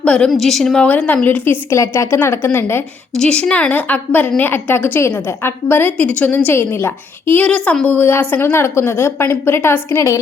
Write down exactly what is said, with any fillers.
അക്ബറും ജിഷിൻ മോഹനും തമ്മിലൊരു physical attack നടക്കുന്നുണ്ട്. ജിഷിനാണ് അക്ബറിനെ അറ്റാക്ക് ചെയ്യുന്നത്. അക്ബർ തിരിച്ചൊന്നും ചെയ്യുന്നില്ല. ഈ ഒരു സംഭവവികാസങ്ങൾ നടക്കുന്നത് പണിപ്പുര ടാസ്കിനിടയിൽ